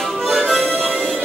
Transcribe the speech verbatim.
(no speech)